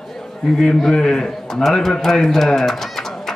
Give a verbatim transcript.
இங்கு இன்று நடைபெற்ற இந்த